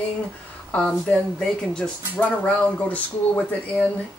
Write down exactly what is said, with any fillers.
um, then they can just run around, go to school with it in,